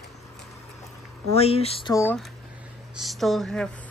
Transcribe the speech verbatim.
Why you stole? Stole her